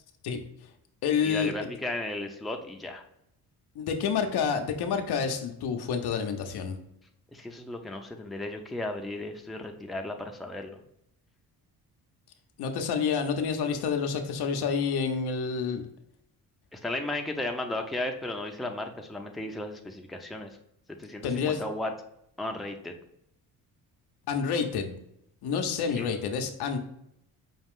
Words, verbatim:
Sí. Y la El, gráfica en el slot y ya. ¿de qué marca, de qué marca es tu fuente de alimentación? Es que eso es lo que no sé, tendría yo que abrir esto y retirarla para saberlo. ¿No te salía, no tenías la lista de los accesorios ahí en el... Está en la imagen que te había mandado aquí a ver, pero no dice la marca, solamente dice las especificaciones. setecientos cincuenta Tendrías watts unrated. unrated? No es semi-rated, Sí, es un...